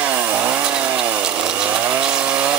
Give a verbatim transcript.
(no speech)